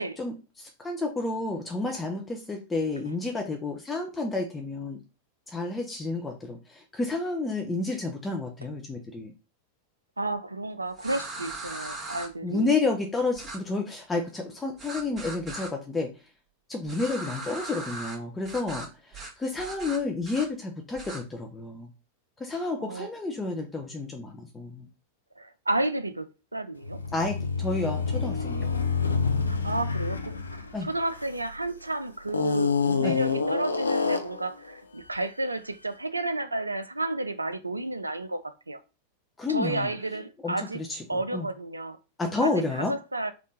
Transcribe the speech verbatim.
좀 습관적으로 정말 잘못했을 때 인지가 되고 상황 판단이 되면 잘해지는 것 같더라고요. 그 상황을 인지를 잘 못하는 것 같아요, 요즘 애들이. 아 그런가. 그럴 수도 있어요, 아이들이. 문해력이 떨어지 뭐 저희 아이 그 참 선 선생님 애들은 괜찮을 것 같은데 저 문해력이 많이 떨어지거든요. 그래서 그 상황을 이해를 잘 못할 때가 있더라고요. 그 상황을 꼭 어. 설명해 줘야 될 때가 요즘에 좀 많아서. 아이들이 몇 살이에요? 아이 저희요. 초등학생이요. 아 그래요? 그 예. 초등학생이 한참 그 문해력이 떨어지는 데 뭔가 이 갈등을 직접 해결해 나가야 할 상황들이 많이 놓이는 나이인 것 같아요. 저희 그럼요. 아이들은 엄청 아직 부딪히고. 어. 어리거든요. 아 더 아직 어려요? 다섯 살